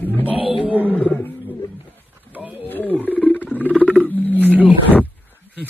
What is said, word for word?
Bau. Bau.